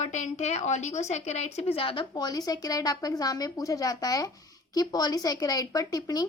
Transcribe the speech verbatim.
important है, ऑलिगोसैकेराइड से भी ज़्यादा पॉलीसैकेराइड आपका एग्जाम में पूछा जाता है कि पॉलीसैकेराइड पर टिप्पणी